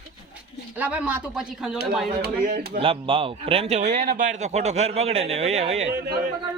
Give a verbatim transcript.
લા ભાઈ માથું પછી ખંજોળે માર્યું લા બાવ પ્રેમથી હોય ને બહાર તો ખોટો ઘર બગડે ને હોય હોય